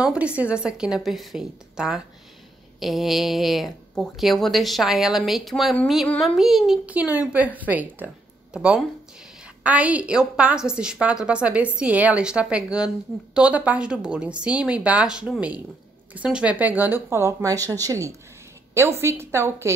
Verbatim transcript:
Não precisa essa quina perfeita, tá? É... Porque eu vou deixar ela meio que uma, uma mini quina imperfeita, tá bom? Aí, eu passo essa espátula pra saber se ela está pegando em toda a parte do bolo. Em cima, embaixo e no meio. Porque se não estiver pegando, eu coloco mais chantilly. Eu vi que tá ok.